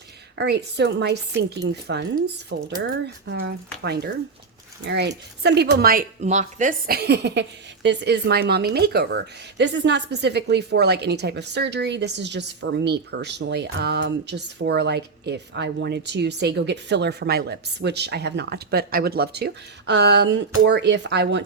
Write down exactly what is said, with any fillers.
All right, so my sinking funds folder uh, binder. All right, some people might mock this. This is my mommy makeover. This is not specifically for like any type of surgery. This is just for me personally. Um, just for like if I wanted to say go get filler for my lips, which I have not, but I would love to. Um, or if I want